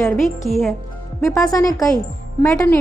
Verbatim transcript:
Share भी की है। बिपाशा ने कई मैटरनिटी